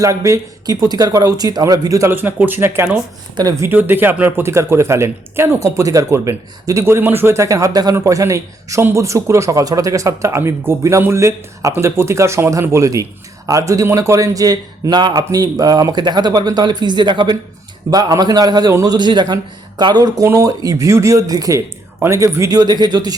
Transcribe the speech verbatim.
লাগবে, কি প্রতিকার করা উচিত আমরা ভিডিওতে আলোচনা করছি না। কেন? কেন ভিডিও দেখে আপনারা প্রতিকার করে ফেলেন। কেন কম প্রতিকার করবেন? যদি গরিব মানুষ হয়ে থাকেন, হাত দেখানোর পয়সা নেই, সোম বুধ শুক্র সকাল ছটা থেকে সাতটা আমি বিনামূল্যে আপনাদের প্রতিকার সমাধান বলে দিই। আর যদি মনে করেন যে না আপনি আমাকে দেখাতে পারবেন, তাহলে ফিস দিয়ে দেখাবেন, বা আমাকে না দেখাতে অন্য জ্যোতিষী দেখান। কারোর কোনো ভিডিও দেখে, অনেকে ভিডিও দেখে জ্যোতিষী